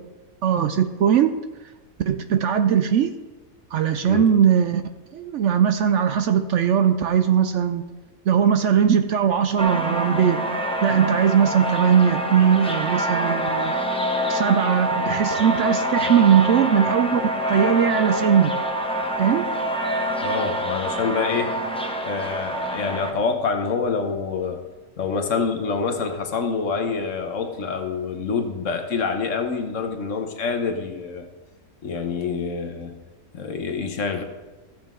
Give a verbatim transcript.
اه سيت بوينت بت بتعدل فيه مم. علشان آه، يعني مثلا على حسب التيار انت عايزه مثلا. لو هو مثلا الرينج بتاعه عشرة امبير، لا انت عايز مثلا تمانية اتنين او مثلا سبعة، بحيث ان انت عايز تحمي الموتور من اول ما التيار يعلى سنه. فاهم؟ اه، علشان بقى ايه؟ آه يعني اتوقع ان هو لو لو مثلا لو مثلا حصل له اي عطل او اللود بقى تقيل عليه قوي لدرجه ان هو مش قادر ي- يعني آه، ي- يشغل